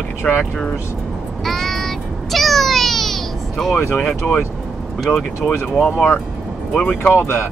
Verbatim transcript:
Look at tractors. Uh, toys. Toys, and we have toys. We go look at toys at Walmart. What do we call that?